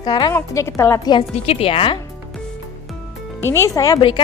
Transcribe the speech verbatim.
Sekarang waktunya kita latihan sedikit ya. Ini saya berikan